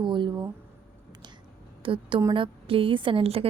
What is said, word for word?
বলবো। তো তোমরা প্লিজ চ্যানেলটাকে